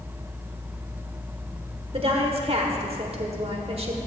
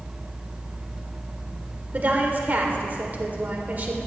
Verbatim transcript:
The die is cast, he said to his wife, as she